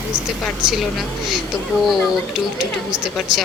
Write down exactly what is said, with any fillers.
বুঝতে পারছিল না, তবুও একটু একটু একটু বুঝতে পারছে।